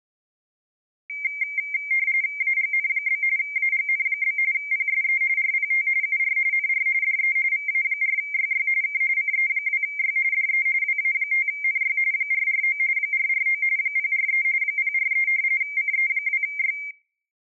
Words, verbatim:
(no speech)